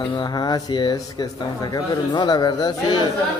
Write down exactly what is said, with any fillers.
Ajá, así es que estamos acá, pero no, la verdad sí,